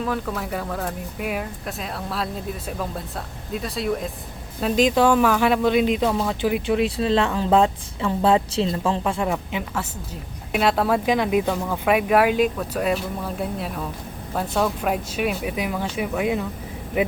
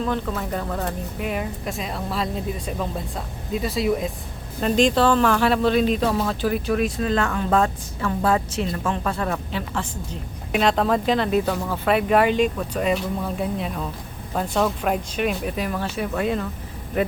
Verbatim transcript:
Mon, kumain ka ng maraming pear kasi ang mahal niya dito sa ibang bansa. Dito sa U S. Nandito, mahanap mo rin dito ang mga churi-churi's nila, ang bats, ang batchin, ang pangpasarap, M S G. Tinatamad ka, nandito ang mga fried garlic, whatsoever, mga ganyan, oh. Pansahog, fried shrimp. Ito yung mga shrimp, oh, yan, oh.